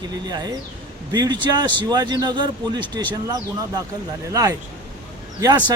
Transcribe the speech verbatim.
केलेली आहे। बीडच्या शिवाजीनगर पोलीस स्टेशनला गुन्हा दाखल झालेला आहे। या